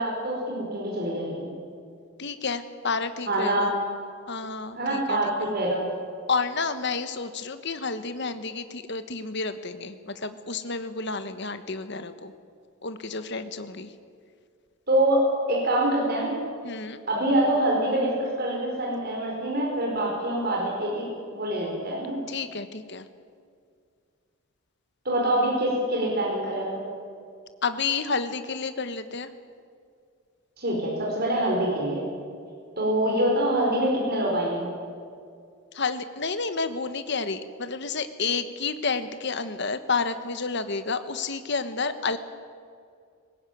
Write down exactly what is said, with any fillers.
आप तो उसकी मुट्ठी में चली जाएगी। ठीक है, पारा ठीक रहेगा। पारा, हाँ है ना, ठीक है पारा ठीक है। ठीक रहेगा। और ना मैं ये सोच रही हूँ कि हल्दी मेहंदी की थी, थीम भी रख देंगे, मतलब उसमें भी बुला लेंगे आंटी वगैरह को, उनकी जो फ्रेंड्स होंगी। तो एक काम करते हैं, हम्म। अभी या तो हल्दी का डिस्कस कर लेते हैं एनिवर्सरी में, फिर बाकी हम बाद में एक एक वो ले लेते हैं, है ना। ठीक है ठीक है। तो बताओ अभी किसके लिए प्लानिंग करें हम। अभी हल्दी के लिए कर लेते हैं। ठीक है, सबसे पहले हल्दी के लिए। तो ये बताओ हल्दी में कितने लोग आएंगे। हल्दी नहीं नहीं, मैं वो नहीं कह रही, मतलब जैसे एक ही टेंट के अंदर पार्क में जो लगेगा उसी के अंदर